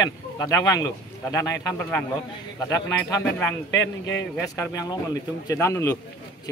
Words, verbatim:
ระดับวังลูกระดับในท่านเป็นวังลูกระดับในท่านเป็นวังเป็นยังไงเวสการเมืองลงมันลิตุมเจดันลูก